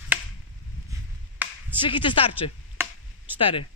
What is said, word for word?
Trzy hity starczy. Cztery.